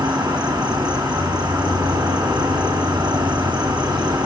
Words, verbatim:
(no speech)